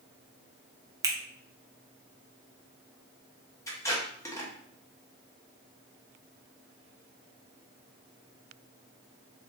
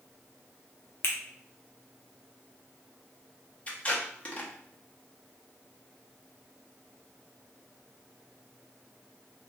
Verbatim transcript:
(no speech)